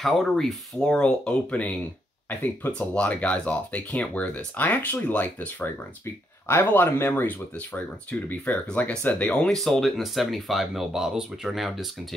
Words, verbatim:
powdery floral opening, I think, puts a lot of guys off. They can't wear this. I actually like this fragrance. I have a lot of memories with this fragrance, too, to be fair, because like I said, they only sold it in the seventy-five mil bottles, which are now discontinued.